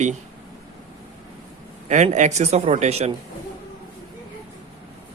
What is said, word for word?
and axis of rotation.